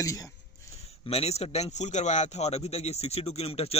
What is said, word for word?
लिया है। मैंने इसका टैंक फुल करवाया था और अभी तक ये बासठ किलोमीटर चल